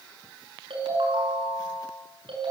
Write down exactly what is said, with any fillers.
(no speech)